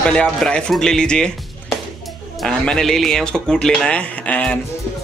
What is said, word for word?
पहले आप dry fruit ले लीजिए, एंड मैंने ले लिए हैं, उसको कूट लेना है। एंड